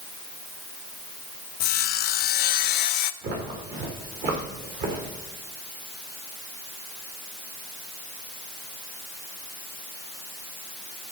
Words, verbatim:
(no speech)